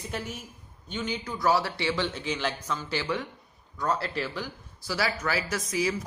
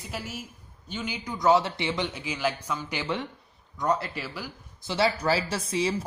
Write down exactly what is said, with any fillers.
basically you need to draw the table again, like some table, draw a table, so that write the same